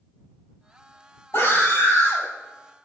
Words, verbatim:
(no speech)